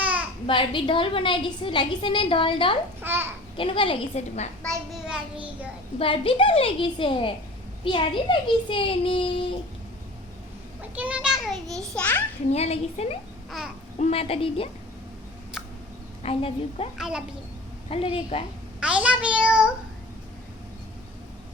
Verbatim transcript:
Barbie ডল বনাই দিছো লাগিছে নে ডল ডল হ্যাঁ কেনেকুৱা লাগিছে তোমাৰ বাৰ্বি বাৰ্বি ডল বাৰ্বি ডল লাগিছে পিয়াৰি লাগিছে নি কেনেকুৱা লাগিছে ধুনীয়া লাগিছে নে হ্যাঁ উম্মা এটা দি দিয়া আই লাভ ইউ কোৱা আই লাভ ইউ ভালদৰে কোৱা আই লাভ ইউ